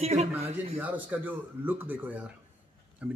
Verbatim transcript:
Imagine यार उसका जो लुक देखो यार।